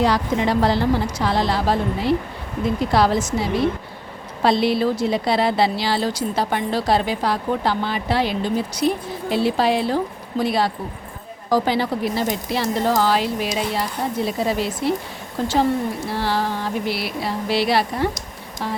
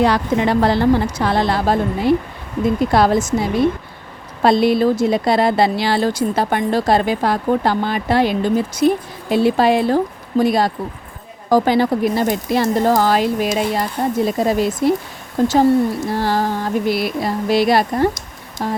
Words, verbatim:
ఈ ఆకు తినడం వలన మనకు చాలా లాభాలు ఉన్నాయి. దీనికి కావలసినవి పల్లీలు, జీలకర్ర, ధనియాలు, చింతపండు, కరివేపాకు, టమాటా, ఎండుమిర్చి, ఎల్లిపాయలు, మునిగాకు. ఓ పైన ఒక గిన్నె పెట్టి అందులో ఆయిల్ వేడయ్యాక జీలకర్ర వేసి కొంచెం అవి వే వేగాక